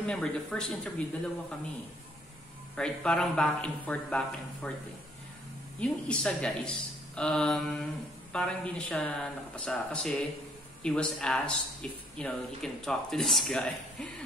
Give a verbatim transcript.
Remember, the first interview, dalawa kami. Right? Parang back and forth, back and forth eh. Yung isa guys, um, parang hindi na siya nakapasa kasi he was asked if, you know, he can talk to this guy.